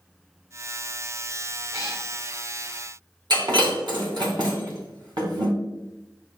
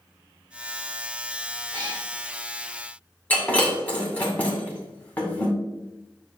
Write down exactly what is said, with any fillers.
(no speech)